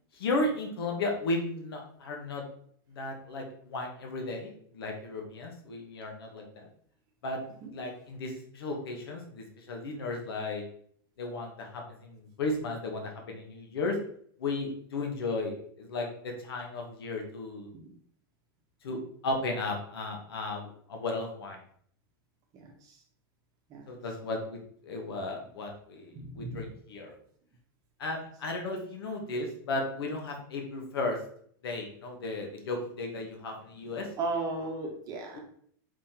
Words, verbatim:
Here in Colombia, we not, are not that like wine every day, like Europeans. We, we are not like that. But like in these special occasions, these special dinners, like the one that happens in Christmas, the one that happens in New Year's, we do enjoy. It's like the time of the year to to open up uh, uh, a bottle of wine. So that's Yes. what we uh, wha- what we we drink here. And I don't know if you know this, but we don't have April first day. You know the the joking day that you have in the U S. Oh, yeah.